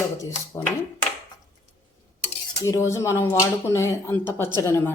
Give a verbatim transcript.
తీసుకొని ఈరోజు మనం వాడుకునే అంత పచ్చడి అన్నమాట.